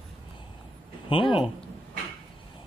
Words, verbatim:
Hmm.